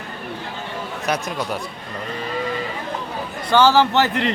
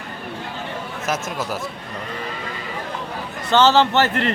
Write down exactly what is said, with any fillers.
চাচ্ছেন কত আছে? চা দাম পঁয়ত্রিশ।